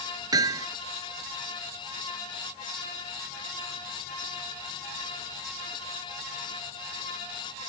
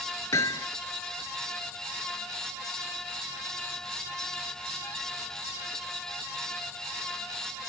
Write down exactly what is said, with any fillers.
(no speech)